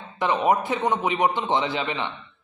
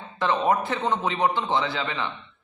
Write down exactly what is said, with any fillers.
তার অর্থের কোনো পরিবর্তন করা যাবে না।